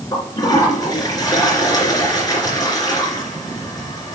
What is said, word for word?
(no speech)